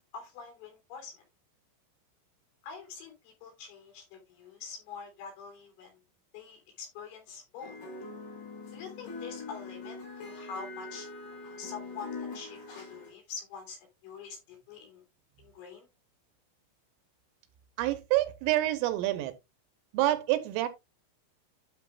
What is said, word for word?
Offline reinforcement. I have seen people change their views more gradually when they experience both. Do you think there's a limit to how much uh, someone can shift their beliefs once a theory is deeply in- ingrained? I think there is a limit, but it ve-